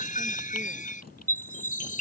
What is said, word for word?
Some spirit.